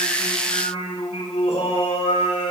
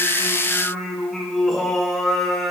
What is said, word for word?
(no speech)